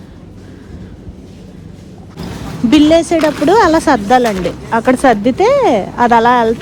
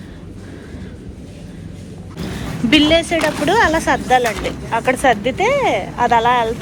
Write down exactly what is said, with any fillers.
Bill వేసేటప్పుడు అలా సర్దాలండి, అక్కడ సర్దితే అది అలా వెళ్తుంది.